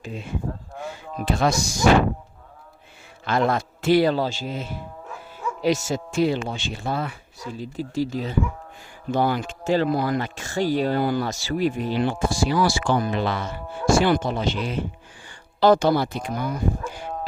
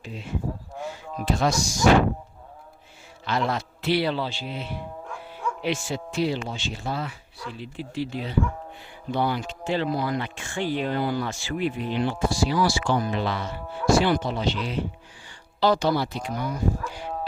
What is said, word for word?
Et grâce à la théologie, et cette théologie-là, c'est l'idée de Dieu. Donc, tellement on a créé, on a suivi une autre science comme la scientologie, automatiquement,